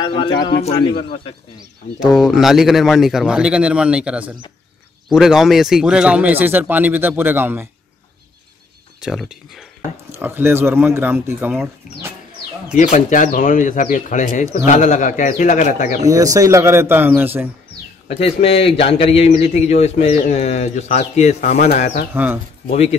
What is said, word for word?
पंचायत में नाली बनवा सकते हैं, तो नाली का निर्माण नहीं करवा नाली का निर्माण नहीं करा सर। पूरे गांव में ऐसे पूरे गांव में ऐसे सर पानी पीता है पूरे गांव में। चलो ठीक है। अखिलेश वर्मा, ग्राम टीका मोड़। ये पंचायत भवन में जैसा आप ये खड़े हैं, इस पर ताला लगा, क्या ऐसे ही लगा रहता है? क्या ऐसा ही लगा रहता है हमेशा। अच्छा, इसमें एक जानकारी ये भी मिली थी कि जो इसमें जो शासकीय सामान आया था, हाँ, वो भी